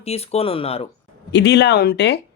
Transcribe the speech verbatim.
తీసుకొని ఉన్నారు. ఇదిలా ఉంటే